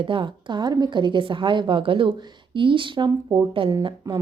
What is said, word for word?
ಕಾರ್ಮಿಕರಿಗೆ ಸಹಾಯವಾಗಲು ಇ ಶ್ರಮ್ ಪೋರ್ಟಲ್ನ